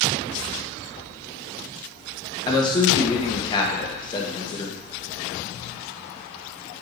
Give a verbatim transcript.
I must soon be leaving the cabinet, said the visitor.